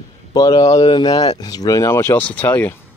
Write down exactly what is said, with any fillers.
But uh, other than that, there's really not much else to tell you.